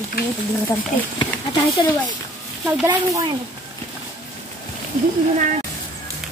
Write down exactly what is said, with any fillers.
At ay ka luway. Magdala kong kuya. Hindi ilo na.